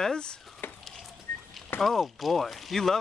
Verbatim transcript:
Oh boy, you love